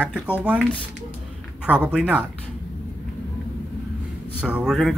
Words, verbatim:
Practical ones? Probably not. So we're going to